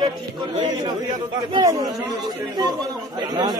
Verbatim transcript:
ঠিক করে